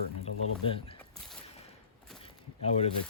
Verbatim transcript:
it a little bit. I would have